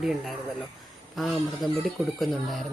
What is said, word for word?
പൊടി ഉണ്ടായിരുന്നല്ലോ, ആ അമൃതം പൊടി കൊടുക്കുന്നുണ്ടായിരുന്നു.